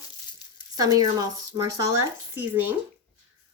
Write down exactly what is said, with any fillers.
some of your Marsala seasoning.